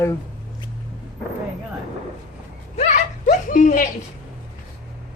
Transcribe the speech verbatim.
Where are you going?